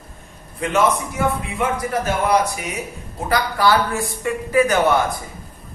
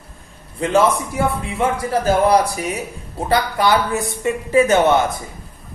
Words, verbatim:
Velocity of river যেটা দেওয়া আছে ওটা কার রেসপেক্টে দেওয়া আছে?